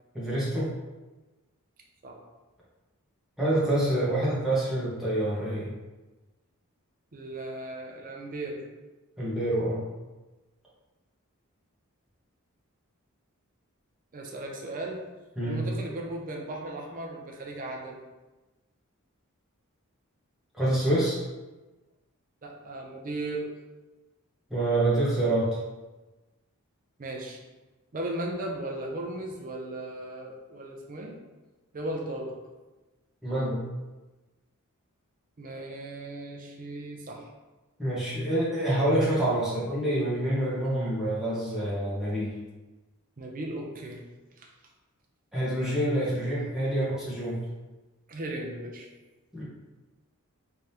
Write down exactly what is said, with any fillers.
إيفرستو. صح. واحد قياس واحد قياس للتيار إيه؟ ال- الأمبير. أمبيرو. أسألك سؤال. مم. المضيق اللي بيربط بين البحر الأحمر بخليج عدن. قناة السويس. لا، آه، مضيق. ولا دي اختيارات؟ ماشي. باب المندب ولا هرمز ولا ولا اسمه ايه؟ جبل طارق. مندب. ماشي صح. ماشي، إيه- إيه، هقول لك شوية عناصر، قول لي مين منهم غاز آه، نبيل. نبيل، اوكي. هيدروجين، نيتروجين، هيليوم، أكسجين. هيليوم يا باشا.